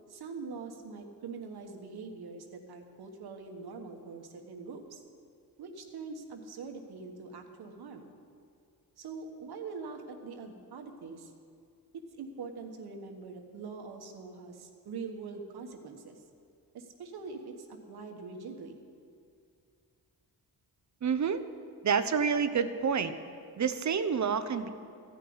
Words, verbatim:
Some laws might criminalize behaviors that are culturally normal for certain groups, which turns absurdity into actual harm. So, while we laugh at the oddities, it's important to remember that law also has real world consequences, especially if it's applied rigidly. Mm-hmm. That's a really good point. The same law can be